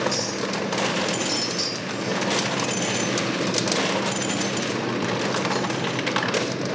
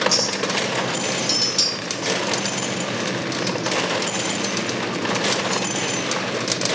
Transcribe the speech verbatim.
(no speech)